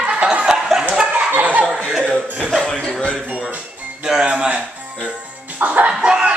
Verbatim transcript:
You gotta start, here you go. Get ready for it. There am I. There.